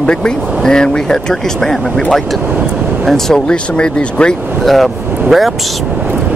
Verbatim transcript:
Big meat, and we had turkey spam, and we liked it. And so Lisa made these great uh, wraps